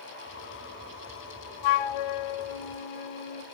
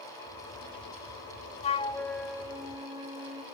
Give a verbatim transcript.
(no speech)